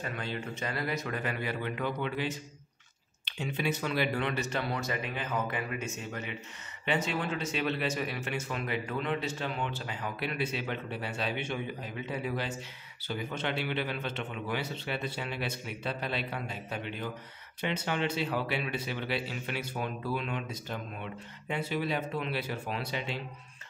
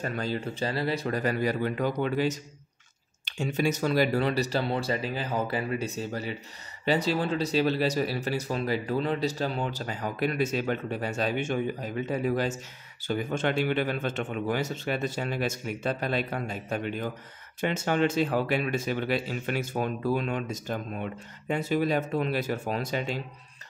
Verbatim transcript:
and my YouTube channel guys. Today and we are going to talk about guys Infinix phone guys do not disturb mode setting guys. How can we disable it? Friends, we want to disable guys your Infinix phone guys do not disturb mode. So how can you disable today friends? I will show you, I will tell you guys. So before starting video friends, first of all go and subscribe the channel guys, click the bell icon, like the video. Friends, now let's see how can we disable guys Infinix phone do not disturb mode. Friends, you will have to on guys your phone setting.